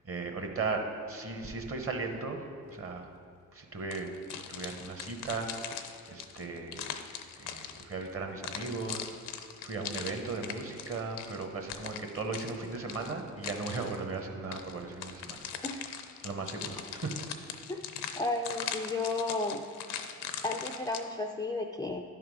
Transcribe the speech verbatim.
Eh, ahorita sí, sí estoy saliendo, o sea, sí tuve, tuve algunas citas, este, eh, fui a visitar a mis amigos, fui a un evento de música, pero fue así como que todo lo hice en un fin de semana y ya no voy a volver a hacer nada por varios fines de semana, lo más seguro. Ay, no, sí, yo antes era mucho así de que